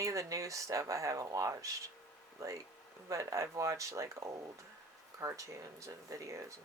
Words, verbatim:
any of the new stuff I haven't watched, like, but I've watched, like, old cartoons and videos and